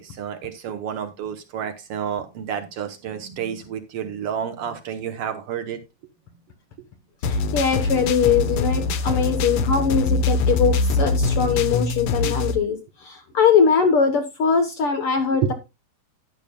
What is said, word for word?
It's, uh, it's uh, one of those tracks uh, that just uh, stays with you long after you have heard it. Yeah, it really is. You know, it's amazing how music can evoke such strong emotions and memories. I remember the first time I heard the